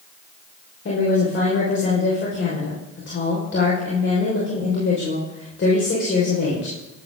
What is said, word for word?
Henry was a fine representative for Canada, a tall, dark, and manly-looking individual, thirty-six years of age.